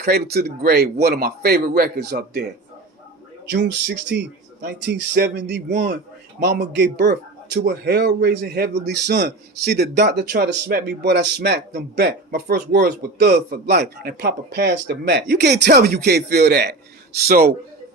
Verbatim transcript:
Cradle to the Grave, one of my favorite records up there. June sixteenth, nineteen seventy-one, mama gave birth to a hell-raising heavenly son. See, the doctor tried to smack me, but I smacked him back. My first words were thug for life and Papa passed the mat. You can't tell me you can't feel that. So